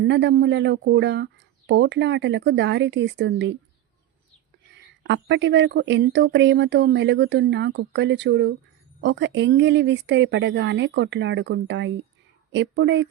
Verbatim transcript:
అన్నదమ్ములలో కూడా పోట్లాటలకు దారితీస్తుంది. అప్పటి వరకు ఎంతో ప్రేమతో మెలుగుతున్న కుక్కలు చూడు, ఒక ఎంగిలి విస్తరి పడగానే కొట్లాడుకుంటాయి. ఎప్పుడైతే